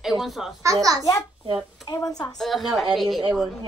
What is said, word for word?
A one sauce. Hot yep. sauce. Yep. Yep. A one sauce. Uh, no, Eddie is A one.